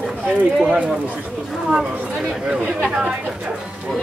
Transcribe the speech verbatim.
Ei, kun hän halusi istua.